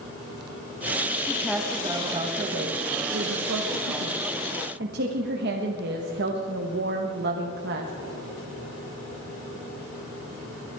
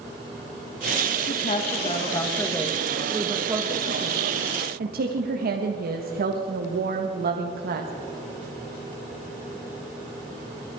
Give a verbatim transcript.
She passed his arm about her waist, he was closer to her, and taking her hand in his, held it in a warm, loving clasp.